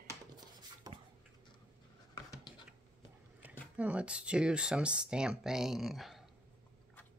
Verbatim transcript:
And let's do some stamping.